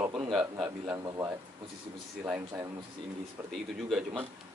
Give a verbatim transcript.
Walaupun nggak nggak bilang bahwa musisi-musisi lain selain musisi indie seperti itu juga, cuman